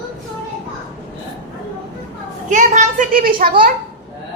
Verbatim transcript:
কে ভাঙছে টিভি সাগর?